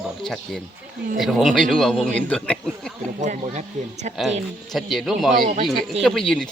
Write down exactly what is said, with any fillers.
บอกชัดเจนแต่ผมไม่รู้ว่าผมเห็นตัวไหนเป็นพ่อบอกชัดเจนชัดเจนชัดเจนรู้มองยิ่งก็ไปยืน